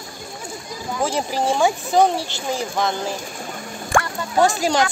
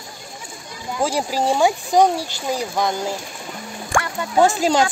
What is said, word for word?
Будем принимать солнечные ванны после массажа.